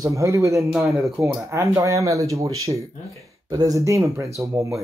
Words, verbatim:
I'm wholly within nine of the corner, and I am eligible to shoot. Okay. But there's a demon prince on one wing.